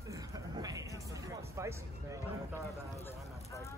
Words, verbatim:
Right. Spicy. No, I thought about it. I'm not spicy.